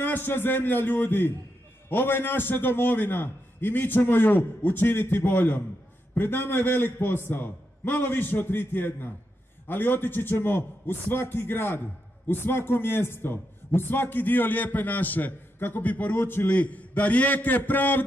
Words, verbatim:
Naša zemlja, ljudi, ovo je naša domovina i mi ćemo ju učiniti boljom. Pred nama je velik posao, malo više od tri tjedna, ali otići ćemo u svaki grad, u svako mjesto, u svaki dio lijepe naše, kako bi poručili da rijeke pravde